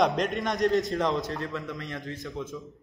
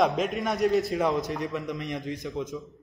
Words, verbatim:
બેટરીના જે બે છેડાઓ છે જે પણ તમે અહીંયા જોઈ શકો છો